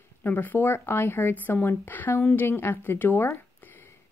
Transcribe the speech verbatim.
Number four, I heard someone pounding at the door.